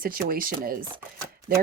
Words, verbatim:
situation is. They're